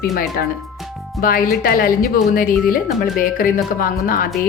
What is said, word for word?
ക്രീമായിട്ടാണ്. വായിലിട്ടാൽ അലിഞ്ഞു പോകുന്ന രീതിയിൽ നമ്മൾ ബേക്കറിയിൽ നിന്നൊക്കെ വാങ്ങുന്ന അതേ